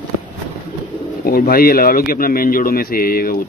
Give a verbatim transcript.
और भाई ये लगा लो कि अपना मेन जोड़ों में से है ये कबूतर।